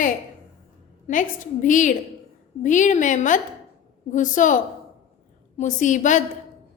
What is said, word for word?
है। नेक्स्ट भीड़, भीड़ में मत घुसो। मुसीबत,